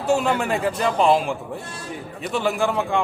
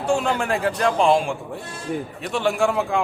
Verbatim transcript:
तो उन्हें मैंने कर दिया पाओ मत भाई, ये तो लंगर मकाम